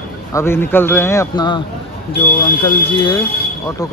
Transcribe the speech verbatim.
अभी निकल रहे हैं। अपना जो अंकल जी है ऑटो